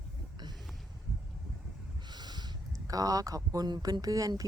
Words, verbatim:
ก็ขอบคุณเพื่อนๆ